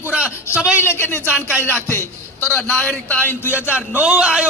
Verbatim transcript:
कुरा सबैले के जानकारी राख्थे। तर नागरिकता ऐन दुई हजार नौ आयो।